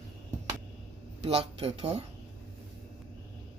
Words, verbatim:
black pepper,